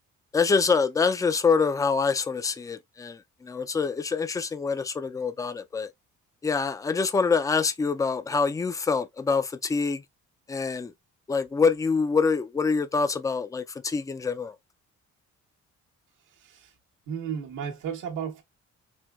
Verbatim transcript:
That's just uh, that's just sort of how I sort of see it, and you know, it's a it's an interesting way to sort of go about it. But yeah, I just wanted to ask you about how you felt about fatigue, and like what you what are what are your thoughts about like fatigue in general? Hmm, my thoughts about